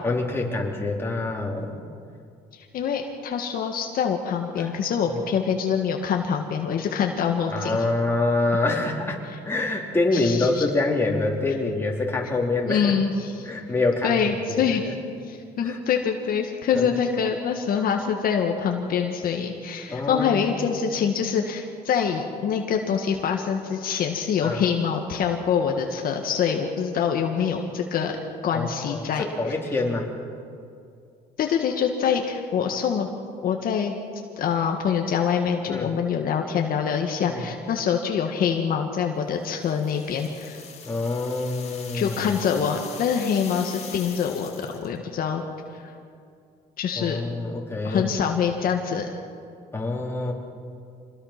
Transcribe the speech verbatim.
哦，你可以感觉到，因为他说是在我旁边，可是我偏偏就是没有看旁边，我一直看到后镜。啊，电影都是这样演的，电影也是看后面的，嗯，没有看旁对，所以 边的。对对对，可是那个那时候他是在我旁边，所以哦，还有一件事情就是在那个东西发生之前是有黑啊，猫跳过我的车，所以我不知道有没有这个关系哦，是在。同一天吗？对对对，就在我送我我在呃朋友家外面，就我们嗯有聊天聊了一下，嗯，那时候就有黑猫在我的车那边，就哦看着我，那个黑猫是盯着我的，我也不知道，就是哦很，OK，少会这样子。哦，